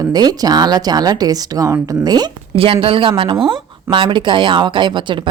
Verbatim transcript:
ఉంటుంది, చాలా చాలా టేస్ట్గా ఉంటుంది. జనరల్గా మనము మామిడికాయ ఆవకాయ పచ్చడి